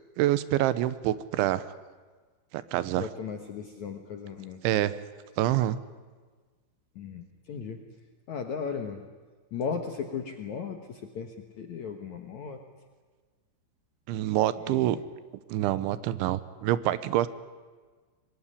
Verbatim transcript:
Eu esperaria um pouco pra, pra casar. Você vai tomar essa decisão do casamento. É, aham. Uhum. Hum, entendi. Ah, da hora, mano. Moto, você curte moto? Você pensa em ter alguma moto? Moto. Não, moto não. Meu pai que gosta.